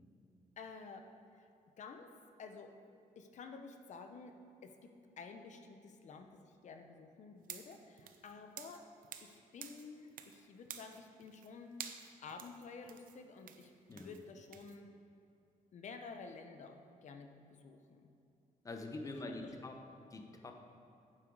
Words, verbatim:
Äh, ganz also, ich kann da nicht sagen, es gibt ein bestimmtes Land, das ich gerne besuchen würde, aber ich bin ich würde sagen, ich bin schon abenteuerlustig und ich würde da schon mehrere Länder gerne besuchen. Also, gib mir mal die Top die Top